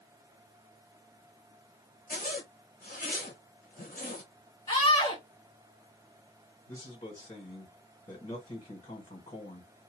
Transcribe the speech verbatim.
This is but saying that nothing can come from corn